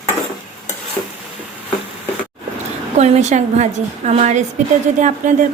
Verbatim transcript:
কলমি শাক ভাজি। আমার রেসিপিটা যদি আপনাদের